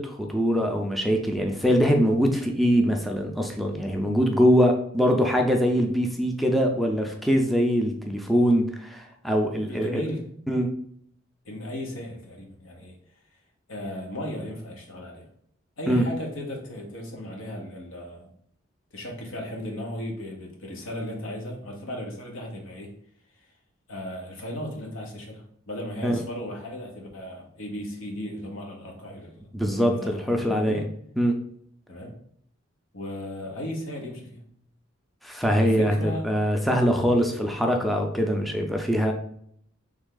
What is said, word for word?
خطورة او مشاكل؟ يعني السائل ده هيبقى موجود في ايه مثلا اصلا؟ يعني هيبقى موجود جوه برضو حاجة زي البي سي كده، ولا في كيس زي التليفون او ال ال ال الجميل مم. ان اي سائل تقريبا يعني آه، الميه ينفع يشتغل عليها. اي حاجه مم. تقدر ت- ترسم عليها ال- ال- تشكل فيها الحمض النووي ب- ب- بالرساله اللي انت عايزها. ما طبعا الرساله دي هتبقى ايه؟ آه الفايلات اللي انت عايز تشيلها، بدل ما هي اصفار أيوة. ولا حاجه هتبقى اي بي سي دي اللي هم الارقام، بالظبط، الحروف الحروف العاديه. العادية. مم. تمام. واي سائل يمشي فيها. فهي الفكره هتبقى سهلة خالص في الحركة او كده، مش هيبقى فيها